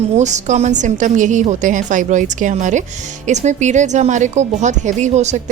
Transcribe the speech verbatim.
Most common symptom यही होते हैं फाइब्रॉइड्स के हमारे। इसमें पीरियड्स हमारे को बहुत हैवी हो सकते